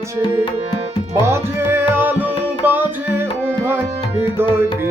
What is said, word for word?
বাজে আলো বাজে ও ভাই হৃদয়